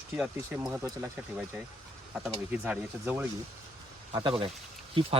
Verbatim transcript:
की अतिशय महत्त्वाचं लक्षात ठेवायचं आहे. आता बघा ही झाड याच्या जवळ घेऊ. आता बघा ही